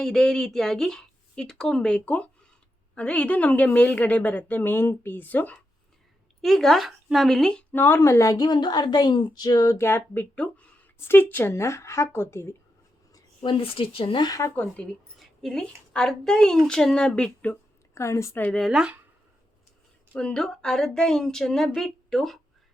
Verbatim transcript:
ಇದೇ ರೀತಿಯಾಗಿ ಇಟ್ಕೊಬೇಕು. ಅಂದರೆ ಇದು ನಮಗೆ ಮೇಲ್ಗಡೆ ಬರುತ್ತೆ ಮೇನ್ ಪೀಸು. ಈಗ ನಾವಿಲ್ಲಿ ನಾರ್ಮಲ್ಲಾಗಿ ಒಂದು ಅರ್ಧ ಇಂಚು ಗ್ಯಾಪ್ ಬಿಟ್ಟು ಸ್ಟಿಚ್ಚನ್ನು ಹಾಕ್ಕೋತೀವಿ. ಒಂದು ಸ್ಟಿಚ್ಚನ್ನು ಹಾಕ್ಕೊತೀವಿ. ಇಲ್ಲಿ ಅರ್ಧ ಇಂಚನ್ನು ಬಿಟ್ಟು ಕಾಣಿಸ್ತಾ ಇದೆ ಅಲ್ಲ, ಒಂದು ಅರ್ಧ ಇಂಚನ್ನು ಬಿಟ್ಟು